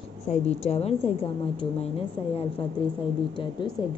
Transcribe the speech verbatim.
psi beta one, psi gamma two minus psi alpha three, psi beta two, psi